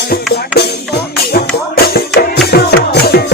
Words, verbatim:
(no speech)